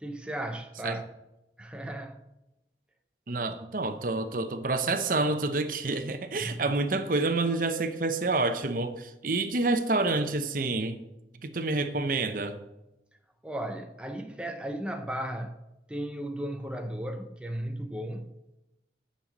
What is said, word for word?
que que você acha? Tá? Sai. Não, então, eu tô, tô, tô processando tudo aqui. É muita coisa, mas eu já sei que vai ser ótimo. E de restaurante, assim, o que tu me recomenda? Olha, ali, pe- ali na Barra tem o do Ancorador, que é muito bom.